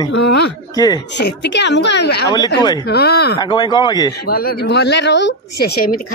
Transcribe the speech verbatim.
किए से आमको लिखु भाई कौन भल रो से